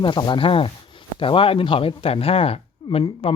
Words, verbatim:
มาสองล้านห้าแต่ว่าแอดมินถอนไปแสนห้ามันประมาณ